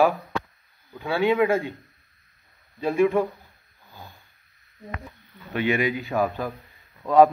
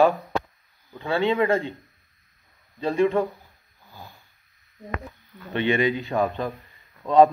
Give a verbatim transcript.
उठना नहीं है बेटा जी, जल्दी उठो। तो ये रहे जी शहाब साहब। और आप